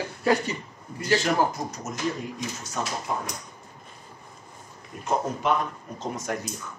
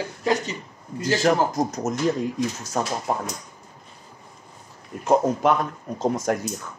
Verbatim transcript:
Qu'est-ce qui... Déjà, pour, pour lire, il faut savoir parler. Et quand on parle, on commence à lire.